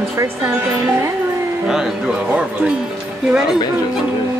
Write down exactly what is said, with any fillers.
First time playing the mandolin. I am doing horribly. You ready?